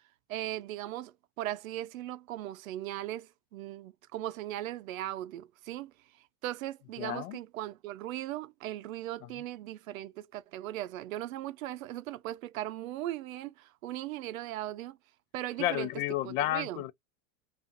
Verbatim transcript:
eh, digamos, por así decirlo, como señales, mm, como señales de audio, ¿sí? Entonces, digamos Ya, que en cuanto al ruido, el ruido ajá, tiene diferentes categorías. O sea, yo no sé mucho de eso, eso te lo puede explicar muy bien un ingeniero de audio, pero hay claro, el diferentes ruido tipos de blanco, ruido.